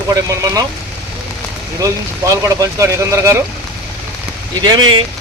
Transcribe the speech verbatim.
కూడా ఇమ్మన్నాం. ఈరోజు నుంచి పాలు కూడా పంచుతారు నిరంజన్ గారు. ఇదేమి